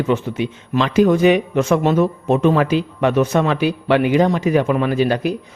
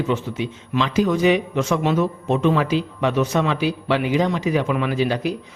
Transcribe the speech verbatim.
प्रस्तुति माटी हूँ दर्शक बंधु पटु माटी बा दोरसा माटी बा निगड़ा माटी आपण मैंने जेनटा कि